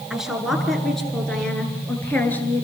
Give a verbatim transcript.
I shall walk that ridgepole, Diana, or perish in the